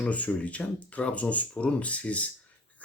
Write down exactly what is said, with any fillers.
Şunu söyleyeceğim. Trabzonspor'un siz